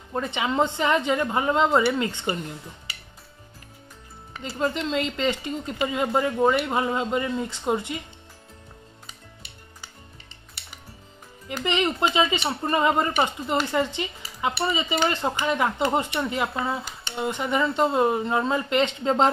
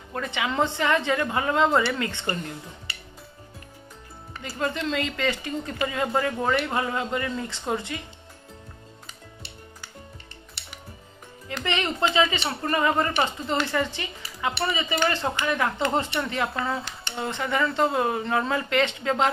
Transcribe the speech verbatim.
गोटे चामच साहाय्य भल भाव में मिक्स कर नियंतु। देखिए मैं ये पेस्ट को किपरि भाव में गोले भल भाव में मिक्स करुँची। एबे ही उपचार संपूर्ण भाव में प्रस्तुत हो सारी। आपड़ जिते बड़े सकाଳେ दांत घोषुंट आप साधारणतः नॉर्मल पेस्ट व्यवहार